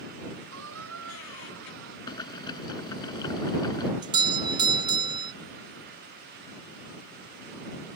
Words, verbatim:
(no speech)